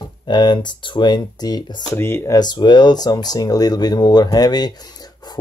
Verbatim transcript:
and twenty-three as well, something a little bit more heavy.